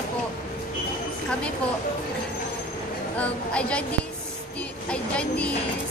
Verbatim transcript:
po. Kami po, um, I joined this, I joined this